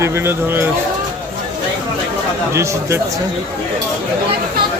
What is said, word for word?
বিভিন্ন ধরনের ডিশ দেখছে।